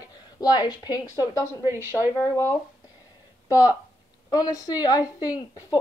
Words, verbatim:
lightish pink, so it doesn't really show very well. But honestly, I think for